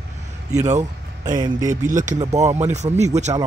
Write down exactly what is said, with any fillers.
you know, and they'd be looking to borrow money from me, which I don't